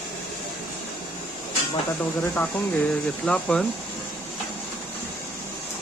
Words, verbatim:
बटाटा वगैरे टाकून घे घेतला आपण.